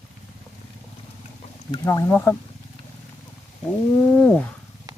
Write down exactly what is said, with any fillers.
พี่น้องเห็นไหมครับโอ้